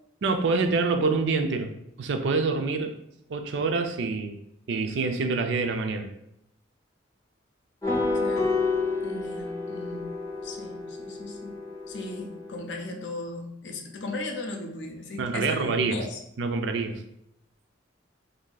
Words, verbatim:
No, podés detenerlo por un día entero. O sea, podés dormir ocho horas y, y siguen siendo las diez de la mañana. Claro, entiendo. Mm, sí, sí, sí, sí. Sí, compraría todo. Eso, te compraría todo lo que pudiera, No, sí. en realidad Esa, robarías, vos. no comprarías.